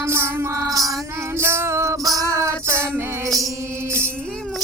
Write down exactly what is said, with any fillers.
मान लो बात मेरी।